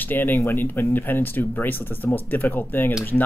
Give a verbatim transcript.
understanding when when independents do bracelets, it's the most difficult thing, and there's not